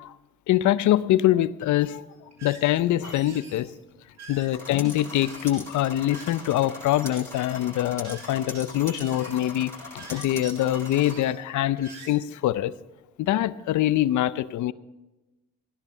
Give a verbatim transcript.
Interaction of people with us, the time they spend with us, the time they take to uh, listen to our problems and uh, find a resolution, or maybe the the way they handle things for us, that really matter to me.